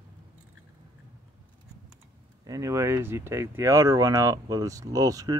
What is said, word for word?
Anyways, you take the outer one out with a little screw